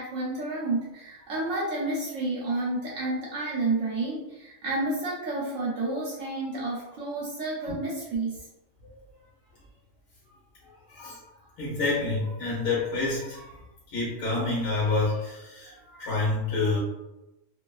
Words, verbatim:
went around. A murder mystery on the ant island, right? I'm a sucker for those kind of closed circle mysteries. Exactly, and the twist keep coming. I was trying to